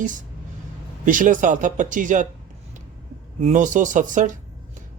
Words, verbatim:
पिछले साल था पच्चीस हज़ार नौ सौ सड़सठ